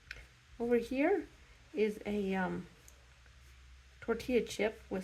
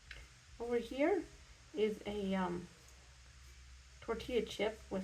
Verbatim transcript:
Over here is a um, tortilla chip with